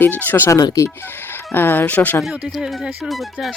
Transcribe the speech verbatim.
মাটির শ্মশান আর কি, শ্মশান। অতীত হয়ে শুরু করতে